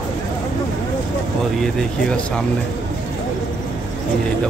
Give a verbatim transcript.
और ये देखिएगा सामने ये